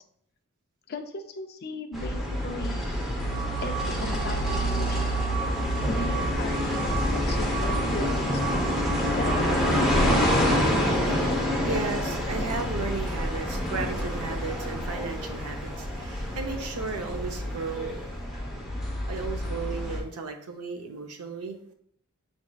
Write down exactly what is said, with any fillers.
Consistency basically is Yes, I have learning habits, gratitude habits, and financial habits. I make sure I always grow. I always growing intellectually, emotionally,